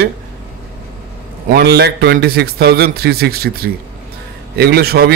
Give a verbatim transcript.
One lakh twenty six thousand three sixty three. এগুলো সবই